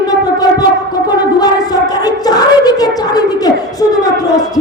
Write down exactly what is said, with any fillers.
প্রকল্প কখনো দুয়ারে সরকারের চারিদিকে চারিদিকে শুধুমাত্র